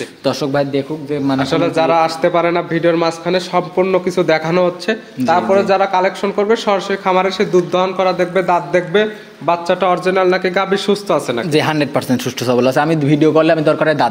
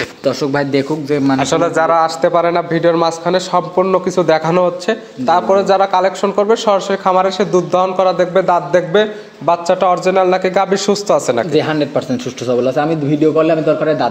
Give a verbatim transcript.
দর্শক ভাই দেখুক যে মানে আসলে যারা আসতে পারে না ভিডিওর মাঝখানে সম্পূর্ণ কিছু দেখানো হচ্ছে, তারপরে যারা কালেকশন করবে সরাসরি খামারে এসে দুধ দহন করা দেখবে, দাঁত দেখবে, বাচ্চাটা অরিজিনাল নাকি গাভী সুস্থ আছে নাকি। যে হান্ড্রেড পার্সেন্ট সুস্থ সবল আছে। আমি ভিডিও করলে আমি দরকারে